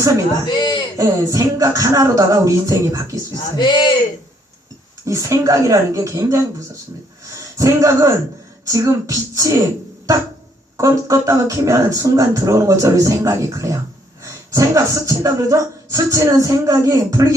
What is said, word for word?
있습니다. 예, 생각 하나로다가 우리 인생이 바뀔 수 있어요. 이 생각이라는 게 굉장히 무섭습니다. 생각은 지금 빛이 딱 껐, 껐다가 켜면 순간 들어오는 것처럼 생각이 그래요. 생각 스친다 그러죠? 스치는 생각이 불기